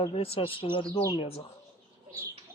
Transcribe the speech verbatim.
Əldə heç əsasları da olmayacaq.